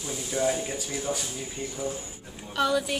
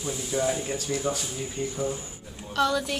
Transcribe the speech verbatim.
When you go out, you get to meet lots of new people. All of the